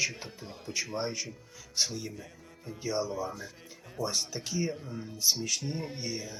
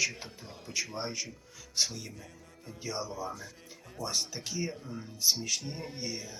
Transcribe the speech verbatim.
тобто відпочиваючим своїми діалогами. Ось такі м, смішні і